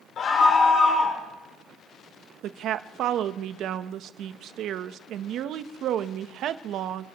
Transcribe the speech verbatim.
The cat followed me down the steep stairs, and nearly throwing me headlong